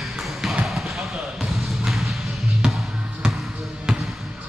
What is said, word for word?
(no speech)